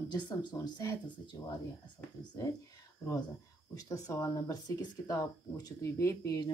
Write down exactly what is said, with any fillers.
जिस्म सोन सेहत सह असल रोजान वो सवाल नंबर सिक्स किताब वो पेज